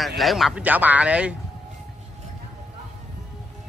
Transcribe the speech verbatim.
Để mập với chở bà đi.